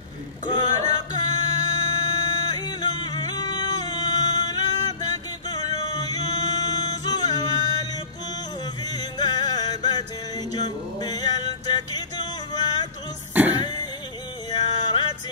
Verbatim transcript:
قال قائل منهم لا تقتلوا يوسف وألقوه في غابة الجب يلتقطه بعض السيارة